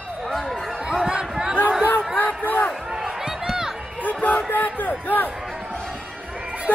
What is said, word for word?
Stand up! Stand up! Stand up!